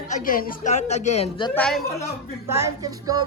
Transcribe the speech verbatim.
Again, start again. The time, time keeps going.